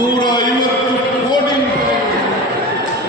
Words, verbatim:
ನೂರ ಐವತ್ತು ಕೋಟಿ